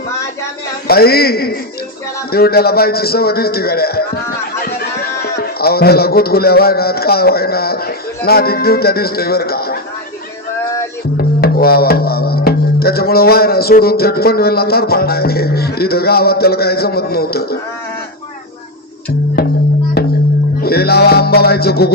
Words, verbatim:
आई देवट्याला बाईची सवय दिसती गड्या. अहो त्याला गुदगुल्या व्हायनात काय व्हायनात नाटिक देवत्या दिसतोय बर का. वा वा वा वा. त्याच्यामुळं वायरा सोडून थेट पनवेलला तारफाड आहे. इथं गावात त्याला काही जमत नव्हतं. हे लावा अंबाबाईचं